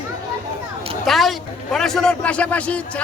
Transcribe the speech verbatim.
তাই পড়াশোনার পাশাপাশি